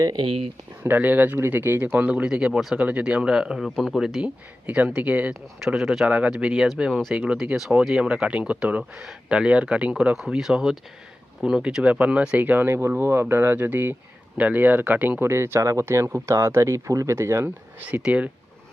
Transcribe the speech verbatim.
এই ডালিয়া গাছগুলি থেকে, এই যে কন্দগুলি থেকে বর্ষাকালে যদি আমরা রোপণ করে দিই, এখান থেকে ছোট ছোট চারা গাছ বেরিয়ে আসবে এবং সেইগুলো থেকে সহজেই আমরা কাটিং করতে পারবো। ডালিয়ার কাটিং করা খুবই সহজ, কোনো কিছু ব্যাপার না। সেই কারণেই বলবো, আপনারা যদি ডালিয়ার কাটিং করে চারা করতে চান, খুব তাড়াতাড়ি ফুল পেতে চান, শীতের